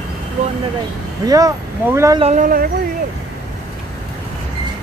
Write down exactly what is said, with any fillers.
वो अंदर है भैया। मोबिल ऑयल डालने वाला है कोई इधर?